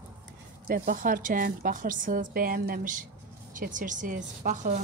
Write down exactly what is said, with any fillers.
Və baxarkən baxırsınız, bəyənməmiş keçirsiniz. Baxın.